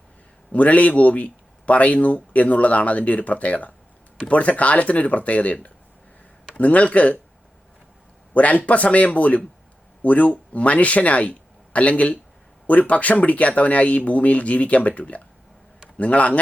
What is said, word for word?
മുരളി ഗോപി പറയുന്നു എന്നുള്ളതാണ് അതിൻ്റെ ഒരു പ്രത്യേകത. ഇപ്പോഴത്തെ കാലത്തിനൊരു പ്രത്യേകതയുണ്ട്. നിങ്ങൾക്ക് ഒരല്പസമയം പോലും ഒരു മനുഷ്യനായി അല്ലെങ്കിൽ ഒരു പക്ഷം പിടിക്കാത്തവനായി ഈ ഭൂമിയിൽ ജീവിക്കാൻ പറ്റില്ല. നിങ്ങൾ അങ്ങനെ